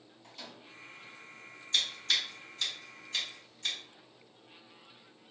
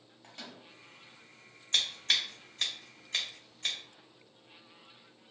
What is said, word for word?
(no speech)